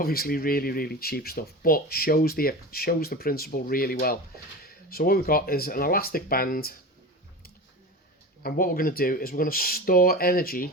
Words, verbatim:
obviously really, really cheap stuff, but shows the shows the principle really well. So what we've got is an elastic band, and what we're going to do is we're going to store energy